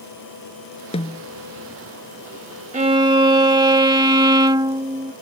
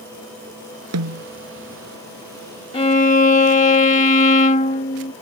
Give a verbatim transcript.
(no speech)